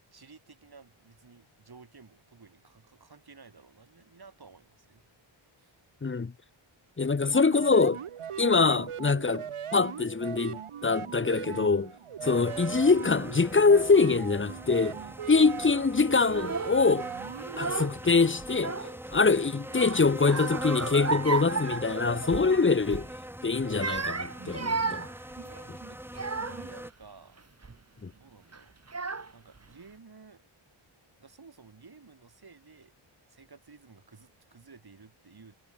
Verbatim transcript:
地理的な別に条件も特に関係ないだろうな、なとは思いますけど。うん。いや、なんかそれこそ、今、なんか、パッて自分で言っただけだけど、そのいちじかん、時間制限じゃなくて、平均時間を測定して、ある一定値を超えた時に警告を出すみたいな、そのレベルでいいんじゃないかなって思った。そもそもゲームのせいで生活リズムが崩れているっていう